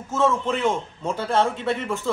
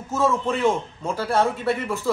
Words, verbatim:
কুকুৰৰ উপৰিও মোৰ তাতে আৰু কিবা কিবি বস্তু